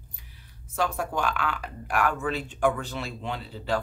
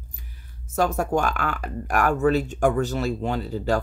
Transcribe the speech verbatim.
So it's like, well, I, I really originally wanted the Duff